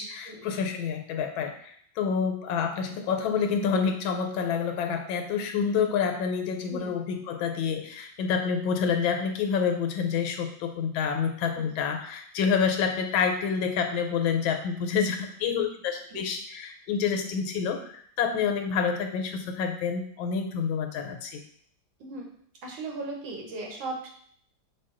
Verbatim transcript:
প্রশংসনীয় একটা ব্যাপার। তো আ আপনার সাথে কথা বলে কিন্তু অনেক চমৎকার লাগলো। কারণ আপনি এত সুন্দর করে আপনার নিজের জীবনের অভিজ্ঞতা দিয়ে কিন্তু আপনি বোঝালেন যে আপনি কিভাবে বুঝেন যে সত্য কোনটা, মিথ্যা কোনটা। যেভাবে আসলে আপনি টাইটেল দেখে আপনি বললেন যে আপনি বুঝে যান। এগুলো কিন্তু আসলে বেশ ইন্টারেস্টিং ছিল। তো আপনি অনেক ভালো থাকবেন, সুস্থ থাকবেন। অনেক ধন্যবাদ জানাচ্ছি। হুম, আসলে হলো কি যে সব